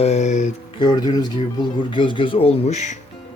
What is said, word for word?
Evet, gördüğünüz gibi bulgur göz göz olmuş.